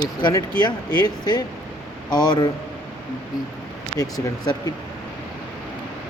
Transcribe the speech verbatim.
connect किया एक से और एक सेकंड सर्किट